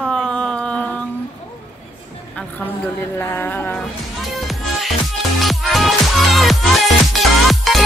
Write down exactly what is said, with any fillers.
Alhamdulillah.